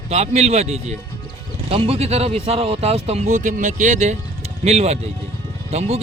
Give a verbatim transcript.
तो आप मिलवा दीजिए। तंबू की तरफ इशारा होता है, उस तंबू में कैद है, मिलवा दीजिए। तंबू